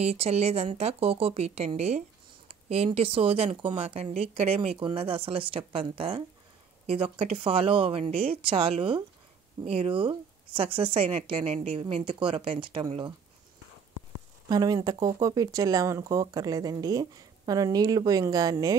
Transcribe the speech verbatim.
ఈ చల్లేదంతా కోకోపీట్ అండి. ఏంటి సోది అనుకోమాకండి, ఇక్కడే మీకు ఉన్నది అసలు స్టెప్ అంతా. ఇదొక్కటి ఫాలో అవ్వండి చాలు, మీరు సక్సెస్ అయినట్లేనండి మెంతికూర పెంచడంలో. మనం ఇంత కోకోపీట్ చల్లామనుకోక్కర్లేదండి, మనం నీళ్లు పోయంగానే